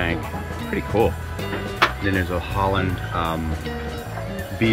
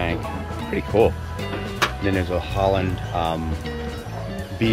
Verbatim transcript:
tank. Pretty cool. And then there's a Holland um,